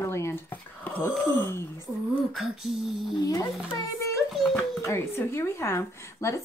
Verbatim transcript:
Land cookies. Ooh, cookies. Yes, baby. Cookies. All right, so here we have, let us